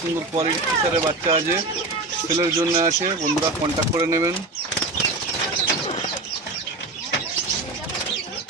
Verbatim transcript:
সুন্দর কোয়ালিটি ফিশারের বাচ্চা আছে, সেলের জন্য আছে, বন্ধুরা কন্ট্যাক্ট করে নেবেন।